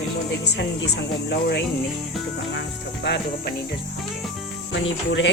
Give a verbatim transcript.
मोदे की संदी संगोम लौराई नहीं तो का मांस तो बाद का पनीर मणिपुर है